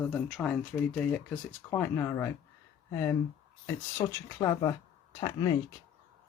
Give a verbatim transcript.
than try and three D it because it's quite narrow. Um, it's such a clever technique